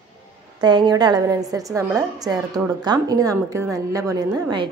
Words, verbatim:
തേങ്ങയുടെ അളവിനനുസരിച്ച് നമ്മൾ ചേർത്ത് കൊടുക്കാം. ഇനി നമുക്കിത് നല്ലപോലെ ഒന്ന് വഴറ്റി